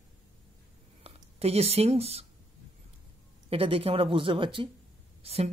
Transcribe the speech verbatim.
তো এই যে সিঙ্কস, এটা দেখে আমরা বুঝতে পারছি